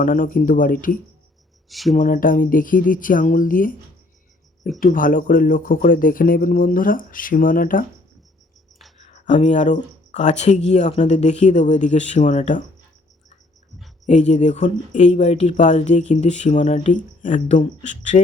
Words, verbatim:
বানানো কিন্তু বাড়িটি। সীমানাটা আমি দেখিয়ে দিচ্ছি আঙুল দিয়ে, একটু ভালো করে লক্ষ্য করে দেখে নেবেন বন্ধুরা সীমানাটা। আমি আরও কাছে গিয়ে আপনাদের দেখিয়ে দেবো এদিকে সীমানাটা। এই যে দেখুন, এই বাড়িটির পাশ দিয়ে কিন্তু সীমানাটি একদম স্ট্রেট